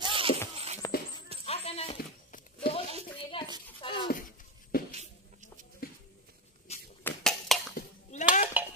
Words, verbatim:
Akin na. Doon ang sinilas. Sa... Left.